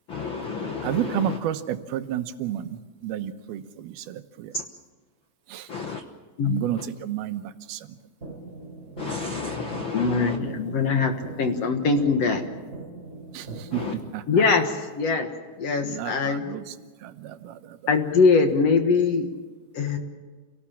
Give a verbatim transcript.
Have you come across a pregnant woman that you prayed for? You said a prayer. I'm going to take your mind back to something. All right, I'm going to have to think. So I'm thinking back. yes, yes, yes. I, I did. Maybe.